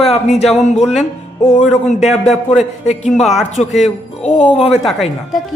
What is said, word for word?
আপনি যেমন বললেন ও ওই রকম ড্যাব ড্যাব করে কিংবা আর চোখে ওভাবে তাকাই না।